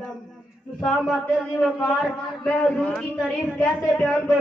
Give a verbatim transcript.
जुसामात ज़ी वक़ार मैं हुज़ूर की तारीफ कैसे बयान करूं।